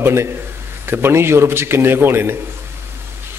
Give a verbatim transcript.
बने तो बनी यूरोप च किन्ने होने ने